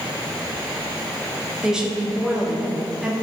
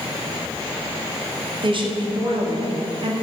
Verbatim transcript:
They should be boiled and